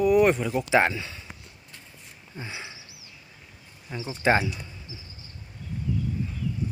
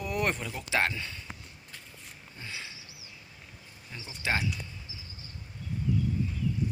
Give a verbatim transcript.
โอ้ยฝนกกตานทางกกตาน